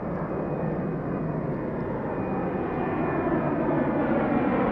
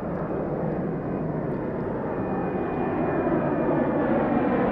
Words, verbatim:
(no speech)